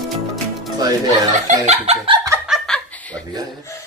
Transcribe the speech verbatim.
Say here, I can't. Love you, yeah.